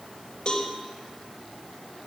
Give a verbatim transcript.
(no speech)